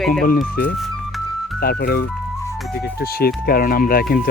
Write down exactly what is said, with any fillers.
কম্বল নিচ্ছে। তারপরেও এদিকে একটু শীত, কারণ আমরা কিন্তু